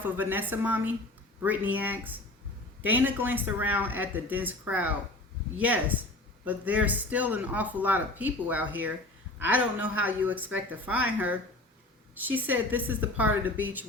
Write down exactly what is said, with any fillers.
for Vanessa, mommy? Brittany asks. Dana glanced around at the dense crowd. Yes, but there's still an awful lot of people out here. I don't know how you expect to find her. She said this is the part of the beach